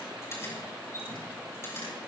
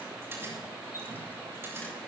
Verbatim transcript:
(no speech)